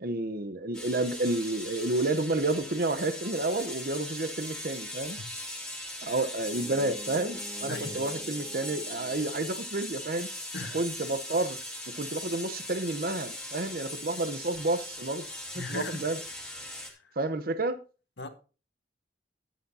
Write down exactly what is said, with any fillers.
ال ال ال الولاد هم اللي بياخدوا الكيمياء واحياء الترم الاول وبياخدوا فيزياء الترم الثاني، فاهم؟ او البنات، فاهم؟ انا كنت واحد الترم الثاني عايز اخد فيزياء، فاهم؟ كنت بضطر وكنت باخد النص الثاني من المها، فاهم؟ يعني كنت بحضر نصاص باص برضه، كنت باخد ده، فاهم الفكره؟ اه